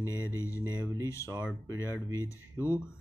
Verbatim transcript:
in a reasonably short period with few